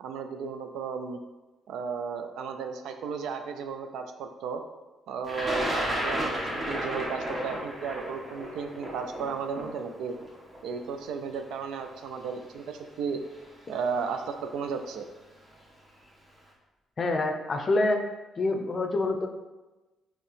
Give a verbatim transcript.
আমরা যদি মনে করো উম, আহ, আমাদের সাইকোলজি আগে যেভাবে কাজ করতো, আহ, thinking যেভাবে কাজ করতো, এখন কি আর ওরকম থিঙ্কিং কাজ করে আমাদের মধ্যে নাকি? এই সোশ্যাল মিডিয়ার কারণে হচ্ছে আমাদের চিন্তা শক্তি আহ আস্তে আস্তে কমে যাচ্ছে। হ্যাঁ, আসলে কি হচ্ছে বলতো,